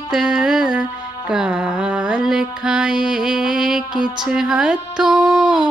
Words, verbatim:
काल खाए किछ हाथों